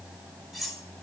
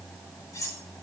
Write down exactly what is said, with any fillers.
(no speech)